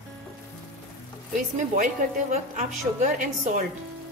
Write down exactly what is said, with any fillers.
तो इसमें बॉईल करते वक्त आप शुगर एंड सॉल्ट